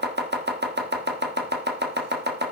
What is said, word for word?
(no speech)